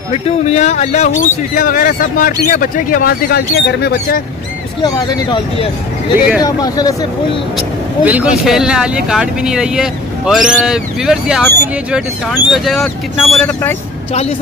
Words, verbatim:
मिट्टू मियाँ अल्लाह सीटियाँ वगैरह सब मारती है, बच्चे की आवाज़ निकालती है, घर में बच्चे उसकी आवाज़ें निकालती है। ये देखिए माशाल्लाह से फुल बिल्कुल खेलने वाली है, काट भी नहीं रही है। और व्यूअर्स ये आपके लिए जो है डिस्काउंट भी हो जाएगा। कितना बोला था प्राइस? चालीस